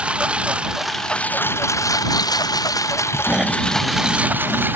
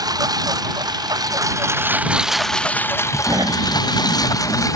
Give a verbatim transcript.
(no speech)